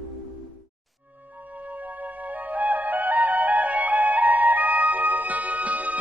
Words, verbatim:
(no speech)